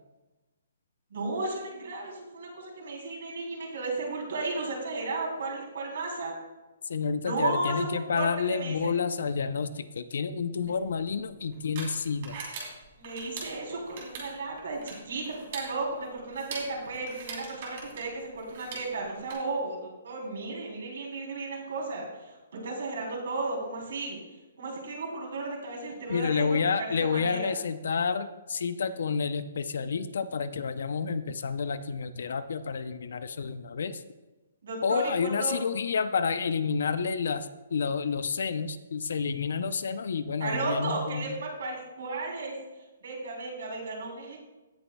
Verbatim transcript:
No, eso no es grave, eso fue una cosa que me hice ahí de niña y me quedó ese bulto ahí, no se ha exagerado. ¿Cuál, cuál masa? Señorita, te- No, tiene eso que no importa que pararle me dice. bolas al diagnóstico. Tiene un tumor maligno y tiene SIDA. Me hice eso con una lata de chiquita, tú estás loco, me cortó una teta, pues, primera persona que usted ve que se corta una teta, no sea bobo, doctor, mire, mire bien, mire bien las cosas. Usted está exagerando todo, ¿cómo así? ¿Cómo así que vengo con un dolor de cabeza y usted me va a Mire, le voy a, diagnosticar de le esa voy a manera? recetar cita con el especialista para que vayamos empezando la quimioterapia para eliminar eso de una vez. Doctor, O ¿y hay una cuándo? cirugía para eliminarle las, lo- los senos, se eliminan los senos y bueno, ¿Está loco? ¿Qué le vemos. pasa? ¿Cuáles? Venga, venga, venga, no me